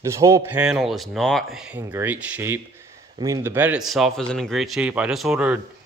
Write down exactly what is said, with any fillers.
This whole panel is not in great shape. I mean, the bed itself isn't in great shape. I just ordered